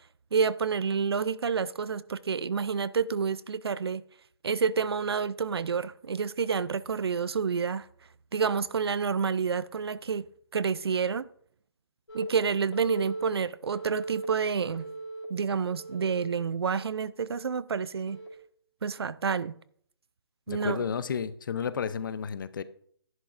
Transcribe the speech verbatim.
Y a ponerle lógica a las cosas, porque imagínate tú explicarle ese tema a un adulto mayor, ellos que ya han recorrido su vida, digamos, con la normalidad con la que crecieron y quererles venir a imponer otro tipo de, digamos, de lenguaje en este caso me parece pues fatal. De acuerdo, No, ¿no? Si, si a uno le parece mal, imagínate.